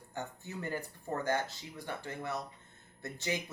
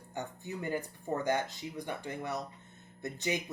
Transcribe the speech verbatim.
a few minutes before that, she was not doing well. But Jake